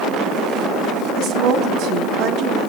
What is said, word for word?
This multitude, hundred